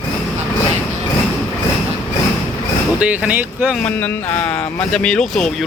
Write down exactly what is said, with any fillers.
ปกติคันนี้เครื่องมันอ่ามันจะมีลูกสูบอยู่